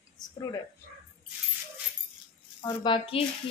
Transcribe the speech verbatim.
Screw driver. और बाकी